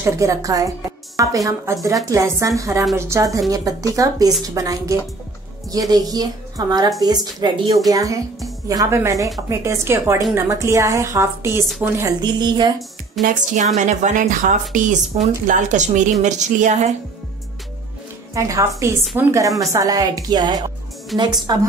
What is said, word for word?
करके रखा है। यहाँ पे हम अदरक, लहसुन, हरा मिर्चा, धनिया पत्ती का पेस्ट बनाएंगे। ये देखिए हमारा पेस्ट रेडी हो गया है। यहाँ पे मैंने अपने टेस्ट के अकॉर्डिंग नमक लिया है, हाफ टी स्पून हल्दी ली है। नेक्स्ट यहाँ मैंने one and half tea spoon लाल कश्मीरी मिर्च लिया है एंड हाफ टी स्पून गरम मसाला ऐड किया है। नेक्स्ट अब